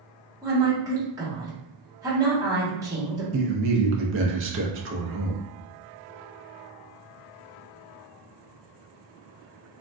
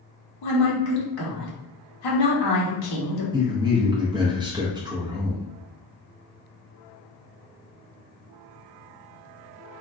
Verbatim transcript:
Why, my good God, have not I the king the— He immediately bent his steps toward home.